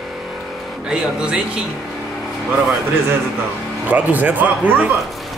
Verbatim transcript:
Aí, ó, duzentinho. Agora vai, trezentos então. Vai duzentos na curva?